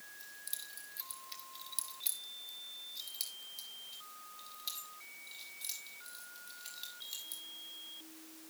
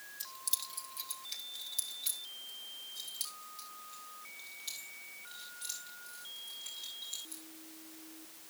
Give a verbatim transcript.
(no speech)